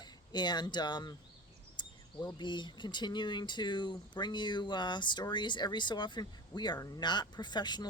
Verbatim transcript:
And um, we'll be continuing to bring you uh, stories every so often. We are not professional